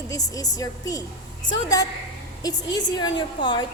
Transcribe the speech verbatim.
this is your P. So that it's easier on your part